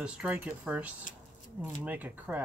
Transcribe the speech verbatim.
Strike it first and make a crack.